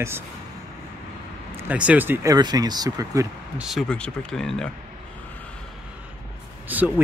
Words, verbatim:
Like seriously, everything is super good and super super clean in there. So we